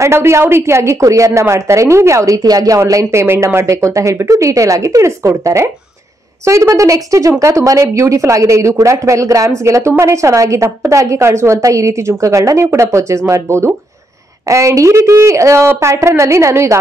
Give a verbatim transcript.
And ಅವ್ರು ಯಾವ ರೀತಿಯಾಗಿ ಕೊರಿಯರ್ ನ ಮಾಡ್ತಾರೆ, ನೀವ್ ಯಾವ ರೀತಿಯಾಗಿ ಆನ್ಲೈನ್ ಪೇಮೆಂಟ್ ನ ಮಾಡ್ಬೇಕು ಅಂತ ಹೇಳ್ಬಿಟ್ಟು ಡೀಟೇಲ್ ಆಗಿ ತಿಳಿಸ್ಕೊಡ್ತಾರೆ. ಸೊ ಇದು ಬಂದು ನೆಕ್ಸ್ಟ್ ಜುಮ್ಕಾ, ತುಂಬಾನೇ ಬ್ಯೂಟಿಫುಲ್ ಆಗಿದೆ. ಇದು ಕೂಡ ಟ್ವೆಲ್ವ್ ಗ್ರಾಮ್ಸ್ ಗೆಲ್ಲ ತುಂಬಾನೇ ಚೆನ್ನಾಗಿ ದಪ್ಪದಾಗಿ ಕಾಣಿಸುವಂತ ಈ ರೀತಿ ಜುಮ್ಕಾಗಳನ್ನ ನೀವು ಕೂಡ ಪರ್ಚೇಸ್ ಮಾಡಬಹುದು. ಅಂಡ್ ಈ ರೀತಿ ಪ್ಯಾಟರ್ನ್ ಅಲ್ಲಿ ನಾನು ಈಗ